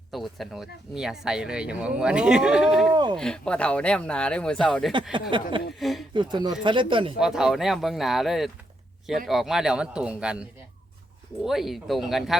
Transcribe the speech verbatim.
ตูดสนุดเมียใส่เลยอย่างว่าวันนี้พอเฒ่าแนมหนาได้มื้อเช้าเด้อตูดสนุดใส่เลยตัวนี้พอเฒ่าแนมเบิ่งหน้าเลยเฮ็ดออกมาแล้วมันตรงกันโอ้ยตรงกันคัก